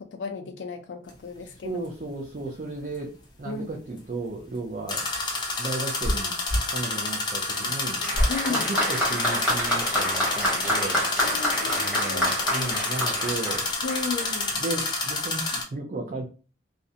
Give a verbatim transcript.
言葉にできない感覚ですけど。そうそうそう、それでなんでかっていうと、うん、要は大学生に彼女になった時に結構そういう気になったりしたので、うん、なので、で、僕もよくわかん